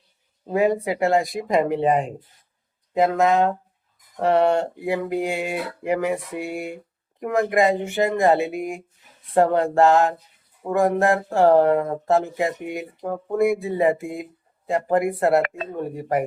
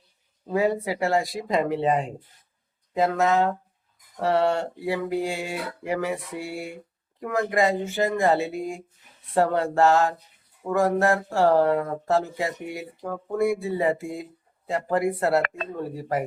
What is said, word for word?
वेल settle अशी family आहे. त्यांना M B A M S C किंवा ग्रॅज्युएशन झालेली समजदार पुरंदर तालुक्यातील किंवा पुणे जिल्ह्यातील त्या परिसरातील मुलगी पाहिजे.